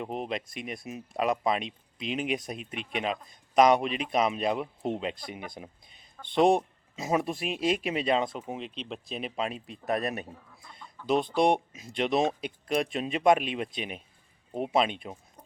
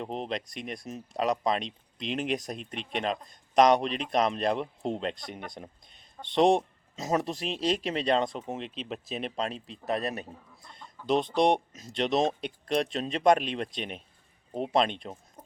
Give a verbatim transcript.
ਉਹ ਵੈਕਸੀਨੇਸ਼ਨ ਵਾਲਾ ਪਾਣੀ ਪੀਣਗੇ ਸਹੀ ਤਰੀਕੇ ਨਾਲ ਤਾਂ ਉਹ ਜਿਹੜੀ ਕਾਮਯਾਬ ਹੋਊ ਵੈਕਸੀਨੇਸ਼ਨ। ਸੋ ਹੁਣ ਤੁਸੀਂ ਇਹ ਕਿਵੇਂ ਜਾਣ ਸਕੋਗੇ ਕਿ ਬੱਚੇ ਨੇ ਪਾਣੀ ਪੀਤਾ ਜਾਂ ਨਹੀਂ। ਦੋਸਤੋ ਜਦੋਂ ਇੱਕ ਚੁੰਝ ਭਰ ਲਈ ਬੱਚੇ ਨੇ ਉਹ ਪਾਣੀ 'ਚੋਂ